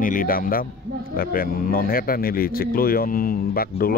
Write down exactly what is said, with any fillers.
nili dam dam, tapi non heta nili ciklu yon bak dulu.